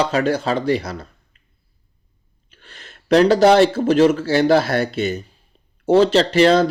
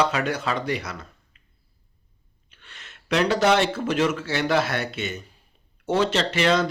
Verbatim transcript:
ਖੜ ਖੜਦੇ ਹਨ। ਪਿੰਡ ਦਾ ਇੱਕ ਬਜ਼ੁਰਗ ਕਹਿੰਦਾ ਹੈ ਕਿ ਉਹ ਚੱਠਿਆਂ